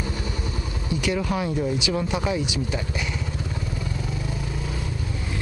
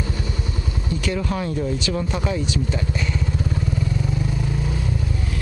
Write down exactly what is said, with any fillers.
行ける範囲では一番高い位置みたい。